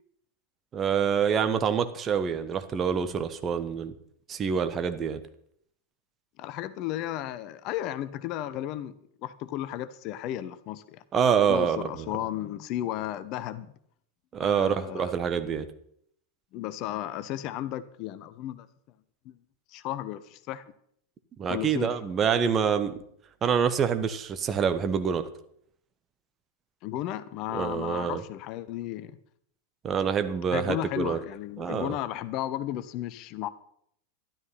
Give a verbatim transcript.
آه يعني ما تعمقتش قوي، يعني رحت اللي هو الاقصر اسوان سيوه الحاجات دي يعني. الحاجات اللي هي، ايوه يعني انت كده غالبا رحت كل الحاجات السياحيه اللي في مصر يعني. اه الاقصر، اه اسوان، سيوه، دهب. اه, آه رحت رحت آه الحاجات دي يعني. بس آه اساسي عندك يعني، اظن ده اساسي عندك شهر في الساحل ما ولا اكيد صيف. اه يعني ما انا عن نفسي ما بحبش الساحل قوي، بحب الجونه اكتر. الجونه ما ما آه اعرفش الحياه دي. انا احب هي حياه الجونه الجونه حلوه اكتر يعني، اه. الجونه بحبها برضه بس مش مع